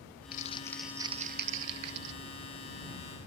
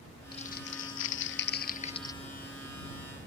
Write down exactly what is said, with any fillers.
(no speech)